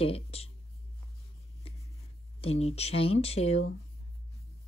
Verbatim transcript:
stitch. Then you chain two,